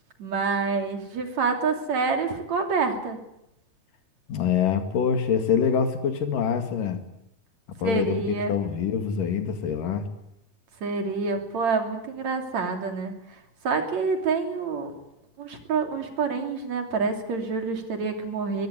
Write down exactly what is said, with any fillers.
Mas, de fato, a série ficou aberta. É, poxa, ia ser legal se continuasse, né? Aproveitando que eles Seria, estão vivos ainda, sei lá. seria. Pô, é muito engraçado, né? Só que tem o- uns, pro- uns poréns, né? Parece que o Júlio teria que morrer